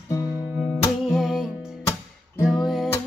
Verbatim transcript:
We ain't going